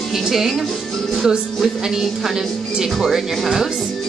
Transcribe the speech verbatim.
painting goes with any kind of decor in your house.